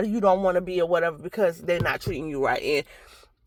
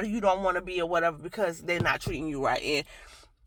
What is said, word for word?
you don't want to be or whatever because they're not treating you right. And